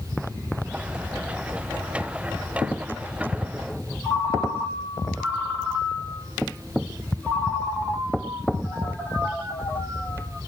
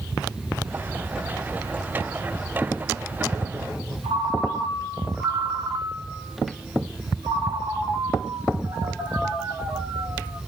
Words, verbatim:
(no speech)